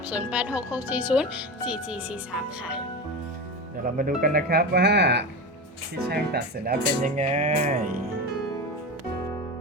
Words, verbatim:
ศูนย์ แปด หก หก สี่ ศูนย์ สี่ สี่ สี่ สาม ค่ะเดี๋ยวเรามาดูกันนะครับว่าที่ช่างตัดเสร็จแล้วเป็นยังไง